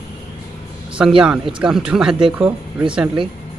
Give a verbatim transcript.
Sangyan, it's come to my Dekho recently.